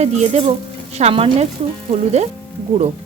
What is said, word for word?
দিয়ে দেব সামান্য একটু হলুদের গুঁড়ো।